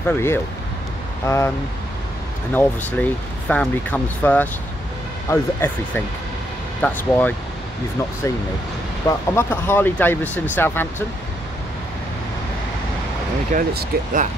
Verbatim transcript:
very ill. Um, and obviously family comes first over everything. That's why you've not seen me. But I'm up at Harley Davidson, Southampton. There we go, let's get that